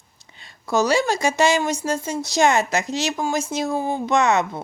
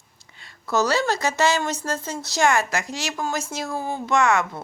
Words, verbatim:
Коли ми катаємось на санчатах, ліпимо снігову бабу.